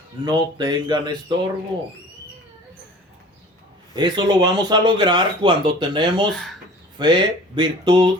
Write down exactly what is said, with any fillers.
no tengan estorbo. Eso lo vamos a lograr cuando tenemos fe, virtud